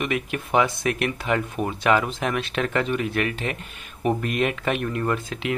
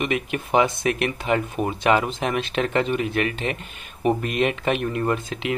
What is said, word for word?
तो देखिए first second third fourth चारों सेमेस्टर का जो रिजल्ट है वो बीएड का यूनिवर्सिटी